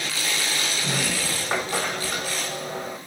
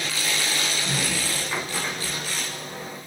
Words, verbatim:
(no speech)